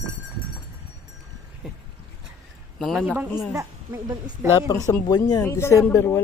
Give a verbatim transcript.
Nanganak na. Isda. May ibang isda. Wala pang sambuan yan. December, wala.